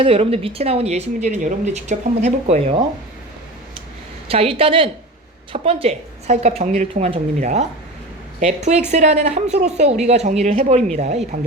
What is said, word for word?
그래서 여러분들 밑에 나오는 예시 문제는 여러분들 직접 한번 해볼 거예요. 자, 일단은 첫 번째 사이값 정리를 통한 정리입니다. 에프엑스라는 함수로서 우리가 정의를 해버립니다. 이 방정